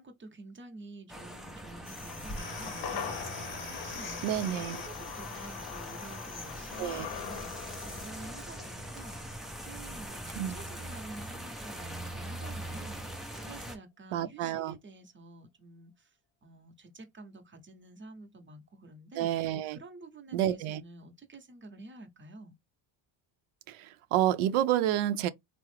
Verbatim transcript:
것도 굉장히 좋은 네네. 네. 그래서 약간 휴식에 맞아요. 대해서 좀 어 죄책감도 가지는 사람들도 많고 그런데 네. 그런 부분에 네네. 대해서는 어떻게 생각을 해야 할까요? 어 이 부분은 제